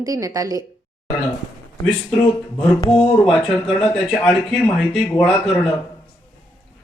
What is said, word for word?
देण्यात आले. विस्तृत भरपूर वाचन करणं, त्याची आणखी माहिती गोळा करणं,